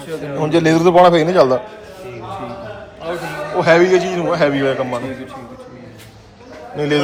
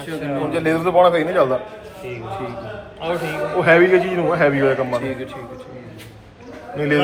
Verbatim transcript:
ਹੁਣ ਜੇ ਲੇਜ਼ਰ ਤੋਂ ਪਾਉਣਾ ਫੇਰ ਨਹੀਂ ਚੱਲਦਾ। ਠੀਕ ਠੀਕ ਉਹ ਠੀਕ ਉਹ ਹੈਵੀ ਚੀਜ਼ ਨੂੰ ਹੈਵੀ ਹੋਇਆ ਕੰਮਾਂ ਨੂੰ। ਨਹੀਂ